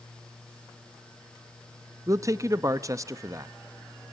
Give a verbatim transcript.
We'll take you to Barchester for that.